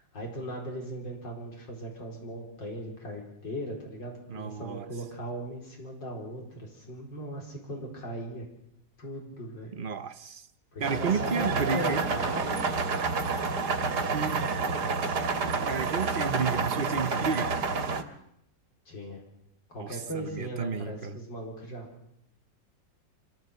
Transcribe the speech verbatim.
Aí do nada eles inventavam de fazer aquelas montanhas de carteira, tá ligado? Começavam a Nossa, colocar uma em cima da outra, assim. Nossa, e quando caía, tudo, velho. nossa. Cara, Porque como que é? Por exemplo, hum, cara, como que é briga? Pessoa tem que briga? tinha qualquer Nossa, no meu coisinha, né? também, Parece que cara. os malucos já